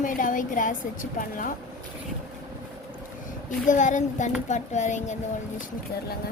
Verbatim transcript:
மேடாவே cross வச்சு பண்ணலாம். இது வேற இந்த தண்ணி பாட்டு வேற எங்க இருந்து வந்துச்சுன்னு தெரியலங்க.